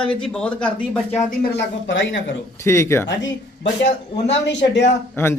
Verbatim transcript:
ਵੀਰ ਜੀ ਬਹੁਤ ਕਰਦੀ ਬੱਚਾ ਦੀ ਮੇਰੇ ਲਾਗੋਂ ਪਰਾ ਹੀ ਨਾ ਕਰੋ। ਠੀਕ ਆ ਹਾਂਜੀ ਬੱਚਾ ਉਹਨਾਂ ਵੀ ਨਹੀਂ ਛੱਡਿਆ। ਹਾਂਜੀ